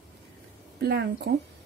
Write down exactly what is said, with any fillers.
blanco